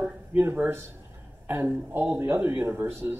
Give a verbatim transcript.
universe and all the other universes